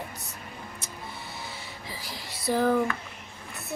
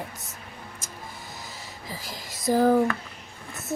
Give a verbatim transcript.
Okay, so